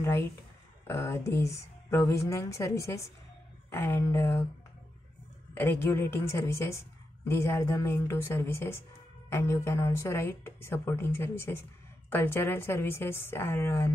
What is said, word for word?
write uh, these provisioning services and uh, regulating services. These are the main two services, and you can also write supporting services. Cultural services are uh,